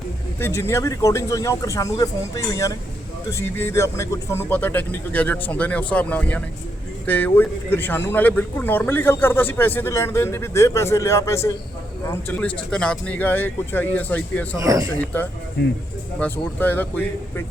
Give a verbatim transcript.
ਤੇ ਜਿੰਨੀਆਂ ਵੀ ਰਿਕਾਰਡਿੰਗਸ ਹੋਈਆਂ ਉਹ ਕਿਰਸ਼ਾਨੂ ਦੇ ਫੋਨ ਤੇ ਹੀ ਹੋਈਆਂ ਨੇ ਤੇ ਸੀਬੀਆਈ ਦੇ ਆਪਣੇ ਕੁਝ ਤੁਹਾਨੂੰ ਪਤਾ ਟੈਕਨੀਕਲ ਗੈਜਟਸ ਹੁੰਦੇ ਨੇ ਉਸ ਹਿਸਾਬ ਨਾਲ ਹੋਈਆਂ ਨੇ ਤੇ ਉਹ ਕਿਰਸ਼ਾਨੂ ਨਾਲੇ ਬਿਲਕੁਲ ਨੋਰਮਲੀ ਗੱਲ ਕਰਦਾ ਸੀ ਪੈਸੇ ਦੇ ਲੈਣ ਦੇਣ ਦੀ ਵੀ ਦੇ ਪੈਸੇ ਲਿਆ ਪੈਸੇ हम पुलिस तैनात नहीं गए कुछ I S I P S शहीद है बस और तो कोई